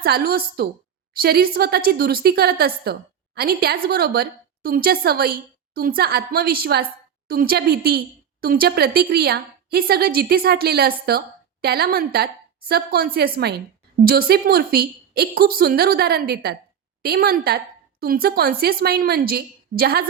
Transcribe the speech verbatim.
चालू असतो, शरीर स्वतःची दुरुस्ती करत असतं आणि त्याचबरोबर तुमच्या सवयी, तुमचा आत्मविश्वास, तुमच्या भीती, तुमच्या प्रतिक्रिया हे सगळं जिथे साठलेलं असतं त्याला म्हणतात सबकॉन्शियस माइंड. जोसेफ मुर्फी एक खूप सुंदर उदाहरण देतात. ते म्हणतात तुमचं कॉन्शियस माइंड म्हणजे जहाज